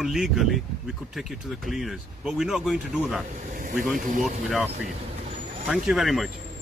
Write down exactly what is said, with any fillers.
Legally, we could take it to the cleaners, but we're not going to do that. We're going to vote with our feet. Thank you very much.